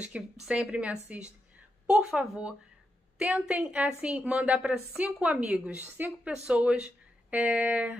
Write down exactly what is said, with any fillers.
que sempre me assistem, por favor, tentem, assim, mandar para cinco amigos, cinco pessoas, é,